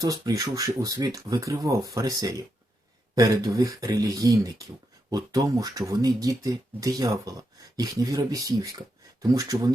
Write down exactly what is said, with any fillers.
Христос, прийшовши у світ, викривав фарисеїв, передових релігійників, у тому, що вони діти диявола, їхня віра бісівська, тому що вони